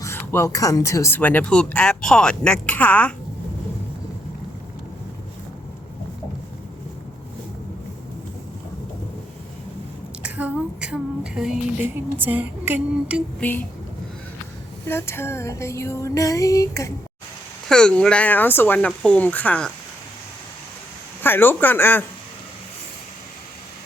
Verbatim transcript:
Welcome to สุวรรณภูมิ Airport นะคะเขาคำเคยเดินแจกกันทั้งปีแล้วเธอละอยู่ไหนกันถึงแล้วสุวรรณภูมิค่ะถ่ายรูปก่อนอ่ะ